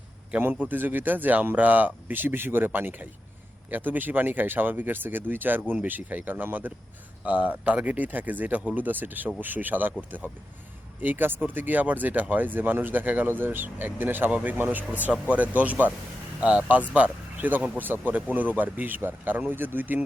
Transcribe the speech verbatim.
কেমন প্রতিযোগিতা যে আমরা বেশি বেশি করে পানি খাই, এত বেশি পানি খাই স্বাভাবিকের থেকে দুই চার গুণ বেশি খাই, কারণ আমাদের টার্গেটেই থাকে যে এটা হলুদ আছে এটা অবশ্যই সাদা করতে হবে। এই কাজ করতে গিয়ে আবার যেটা হয় যে মানুষ দেখা গেল যে একদিনে স্বাভাবিক মানুষ প্রস্রাব করে দশ বার পাঁচবার, সে তখন প্রস্রাব করে পনেরো বার বিশ বার, কারণ ওই যে দুই তিন